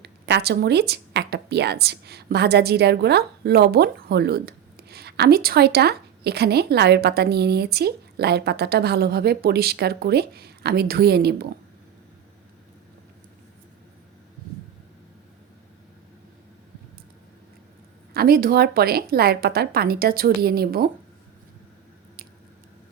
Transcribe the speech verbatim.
কাঁচামরিচ, একটা পেঁয়াজ, ভাজা জিরার গুঁড়া, লবণ, হলুদ। আমি ছয়টা এখানে লাউয়ের পাতা নিয়ে নিয়েছি। লাউয়ের পাতাটা ভালোভাবে পরিষ্কার করে আমি ধুয়ে নেব। আমি ধোয়ার পরে লাউয়ের পাতার পানিটা ছড়িয়ে নেব।